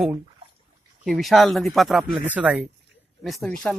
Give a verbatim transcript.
हे विशाल नदीपात्र आपल्याला दिसत आहे. नुसतं विशाल